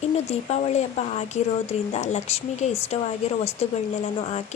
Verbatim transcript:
ಇನ್ನು ದೀಪಾವಳಿ ಹಬ್ಬ ಆಗಿರೋದ್ರಿಂದ ಲಕ್ಷ್ಮಿಗೆ ಇಷ್ಟವಾಗಿರೋ ವಸ್ತುಗಳನ್ನೆಲ್ಲನೂ ಹಾಕಿ